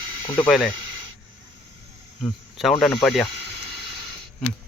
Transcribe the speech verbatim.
குண்டு பயலே ம் சவுண்டை நிப்பாட்டியா ம்